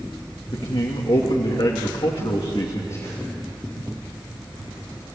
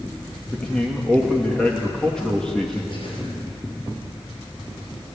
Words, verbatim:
The king opened the agricultural seasons.